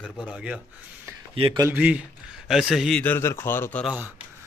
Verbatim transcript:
घर पर आ गया। ये कल भी ऐसे ही इधर उधर ख्वार होता रहा।